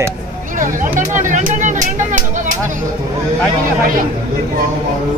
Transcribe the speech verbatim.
Fighting, fighting.